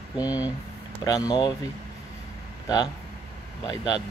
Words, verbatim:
com para nove, tá? Vai dar